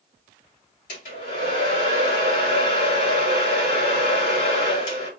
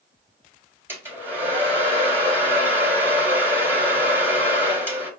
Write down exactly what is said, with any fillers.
(no speech)